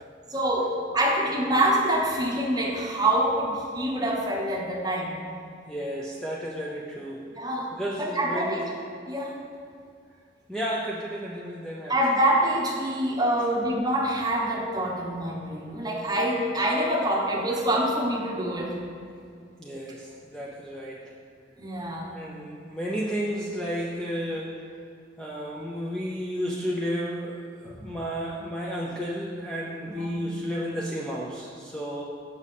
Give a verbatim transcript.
So I could imagine that feeling, like how he would have felt at the time. Yes, that is very true. Yeah, Because but at when that age, we, yeah, yeah, continue, continue, then I'll at say. that age we uh, did not have that thought in my brain. Like I, I never thought it was fun for me to do it. Yes, that is right. Yeah, And many things like uh, um, we used to live, my, my uncle and we used to live in the same house. So